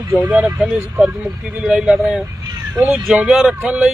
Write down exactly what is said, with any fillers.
ਜਿਉਂਦਿਆਂ ਰੱਖਣ ਲਈ ਅਸੀਂ ਕਰਜ਼ ਮੁਕਤੀ ਦੀ ਲੜਾਈ ਲੜ ਰਹੇ ਹਾਂ। ਉਹਨੂੰ ਜਿਉਂਦਿਆਂ ਰੱਖਣ ਲਈ